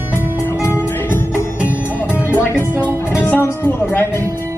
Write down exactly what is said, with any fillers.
You like it still? It sounds cool though, right?